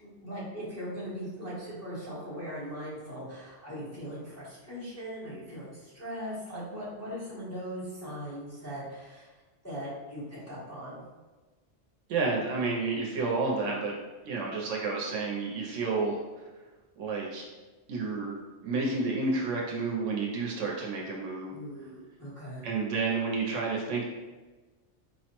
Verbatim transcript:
But if you're gonna be, like, super self-aware and mindful, are you feeling frustration? Are you feeling stress? Like, what what are some of those signs that that you pick up on? Yeah, I mean, you, you feel all of that, but you know, just like I was saying, you you feel like you're making the incorrect move when you do start to make a move, Mm, okay. and then when you try to think